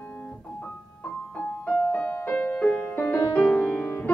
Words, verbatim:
(no speech)